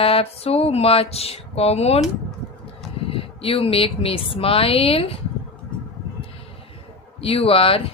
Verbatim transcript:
have so much common. You make me smile. You are